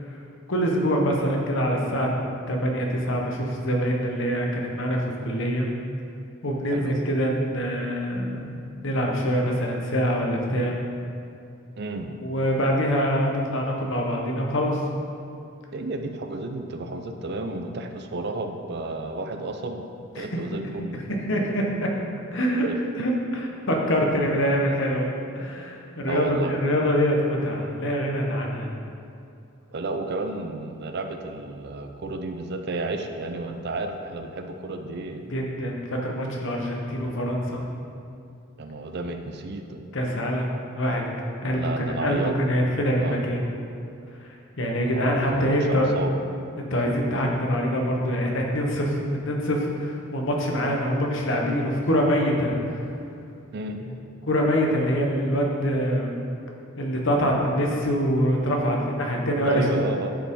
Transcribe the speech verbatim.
كل اسبوع مثلا كده على الساعه تمانية تسعة بشوف زمايلنا اللي هي كانت معانا في الكليه، وبننزل كده ن- نلعب شويه مثلا ساعه ولا بتاع، امم وبعديها نطلع ناكل مع بعضينا وخلاص. هي دي الحجوزات دي بتبقى حجوزات تمام، وبتحبس وراها بواحد قصب، الدنيا بتبقى زي الفل. فكرتني بالايام الحلوه. اه الرياضه والله. الرياضه دي متعه لا غنى عنها. لا وكمان لعبة الكورة دي بالذات هي عشق يعني، وانت عارف احنا بنحب الكورة قد ايه. جدا فاكر ماتش الارجنتين وفرنسا، يعني هو ده ما يتنسيش ده. كاس عالم، الواحد قلبه لا ده كان انا قلبه عيطت. كان هيتخلع من اه مكانه. يعني يا جدعان لا حتى كان ايه ماتش انتوا صعب. انتوا عايزين تعدوا علينا برضه، يعني احنا اتنين صفر اتنين صفر والماتش معانا هم مش لاعبين وفي كوره ميته. امم كوره ميته اللي هي الواد اللي اتقطعت من ميسي واترفعت للناحيه التانيه ولا ايوه شوط. اه اه